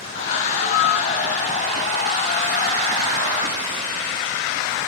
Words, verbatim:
(no speech)